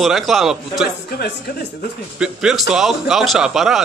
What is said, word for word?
Reklāma. Kāpēc? Kāpēc? Pirkstu augšā parāda.